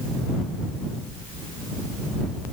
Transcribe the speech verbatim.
(no speech)